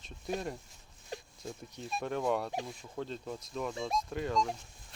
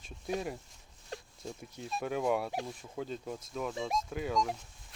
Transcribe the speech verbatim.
чотири. Це такі перевага, тому що ходять двадцять два двадцять три, але